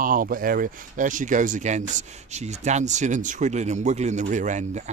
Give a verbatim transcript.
harbour area. There she goes again. She's dancing and twiddling and wiggling the rear end.